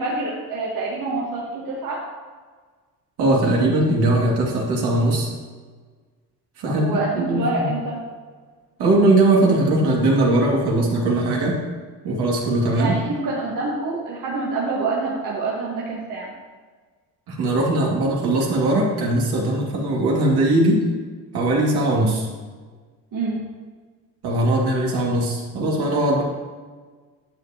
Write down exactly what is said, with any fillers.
الفجر آه، تقريبا وصلت تسعة. اه تقريبا الجامعة كانت تفتح تسعة ونص، فكان وقدمت الورق امتى؟ أول ما الجامعة فتحت رحنا قدمنا الورق وخلصنا كل حاجة وخلاص كله تمام. يعني انتوا كان قدامكم لحد ما تقابلوا ابو ادهم ابو ادهم ده كام ساعة؟ احنا رحنا بعد ما خلصنا الورق كان لسه قدامنا لحد ما جواتنا ده يجي حوالي ساعة ونص. امم. طب هنقعد نعمل ايه ساعة ونص؟ خلاص بقى نقعد بقى.